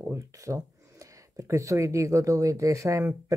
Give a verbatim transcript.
polso. Per questo vi dico, dovete sempre